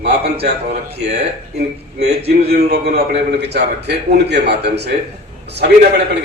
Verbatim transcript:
महापंचायत हो रखी है, इनमें जिन जिन लोगों ने अपने अपने विचार रखे उनके माध्यम से सभी ने अपने अपने